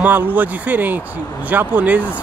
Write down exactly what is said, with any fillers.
uma lua diferente. Os japoneses